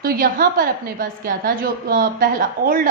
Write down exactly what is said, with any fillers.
तो यहाँ पर अपने पास क्या था, जो पहला ओल्ड